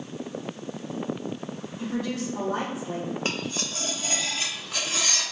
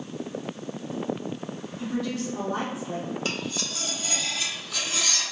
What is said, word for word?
You produce a light slate.